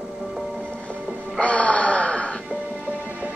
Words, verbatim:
Ah.